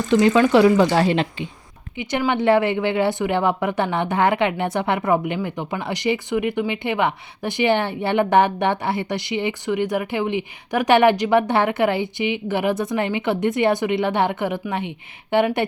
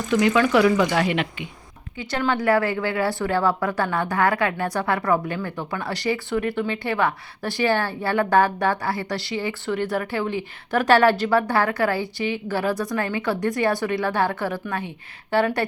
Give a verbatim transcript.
तुम्ही पण करून बघा हे नक्की. किचनमधल्या वेगवेगळ्या सुऱ्या वापरताना धार काढण्याचा फार प्रॉब्लेम येतो, पण अशी एक सुरी तुम्ही ठेवा. तशी याला दात दात आहे तशी एक सुरी जर ठेवली तर त्याला अजिबात धार करायची गरजच नाही. मी कधीच या सुरीला धार करत नाही, कारण त्या